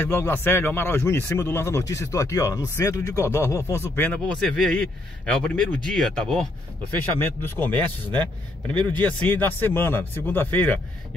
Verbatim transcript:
Blog Lacerda, Amaral Júnior em cima do Lança Notícias. Estou aqui, ó, no centro de Codó, Rua Afonso Pena, para você ver aí. É o primeiro dia, tá bom? Do fechamento dos comércios, né? Primeiro dia sim da semana, segunda-feira.